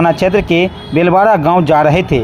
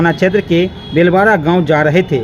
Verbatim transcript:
थाना क्षेत्र के बेलवाड़ा गांव जा रहे थे।